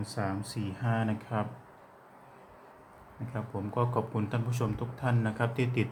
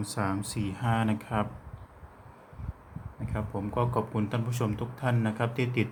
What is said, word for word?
สาม สี่ ห้านะครับนะครับผมก็ขอบคุณท่านผู้ชมทุกท่านนะครับที่ติด